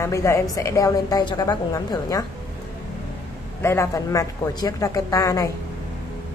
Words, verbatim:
À, bây giờ em sẽ đeo lên tay cho các bác cùng ngắm thử nhé. Đây là phần mặt của chiếc Raketa này.